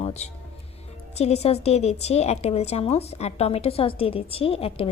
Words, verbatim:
chilli sauce দিয়ে দিচ্ছি এক টেবিল চামচ আর টমেটো সস দিয়ে দিচ্ছি এক টেবিল